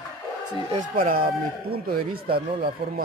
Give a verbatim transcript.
Sí, es para mi punto de vista, ¿no? La forma